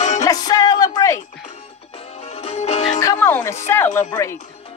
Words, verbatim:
Let's celebrate. Come on and celebrate.